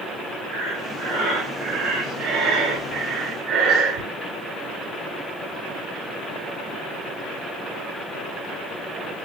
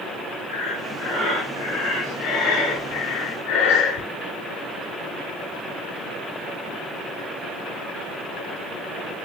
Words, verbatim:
(no speech)